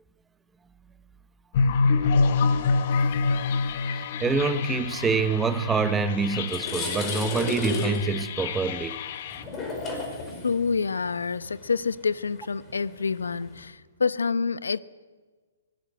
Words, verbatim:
Everyone keeps saying work hard and be successful, but nobody defines it properly. True, yeah. Success is different from everyone. For some, it